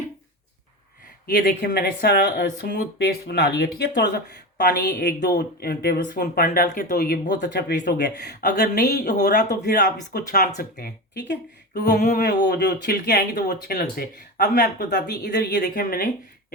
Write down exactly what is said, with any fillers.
ये देखिए मैंने सारा स्मूथ पेस्ट बना लिया। ठीक है, थोड़ा सा पानी एक दो टेबल स्पून पानी डाल के, तो ये बहुत अच्छा पेस्ट हो गया। अगर नहीं हो रहा तो फिर आप इसको छान सकते हैं। ठीक है, क्योंकि मुंह में वो जो छिलके आएंगे तो वो अच्छे लगते हैं। अब मैं आपको बताती, इधर ये देखें मैंने